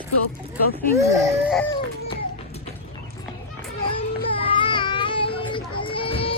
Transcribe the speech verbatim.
Coffee.